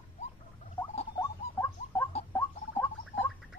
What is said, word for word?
(no speech)